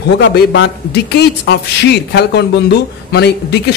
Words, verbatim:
ভোগাবে, বা ডিকেডস অফ শির, খেয়াল করুন বন্ধু, মানে ডিকে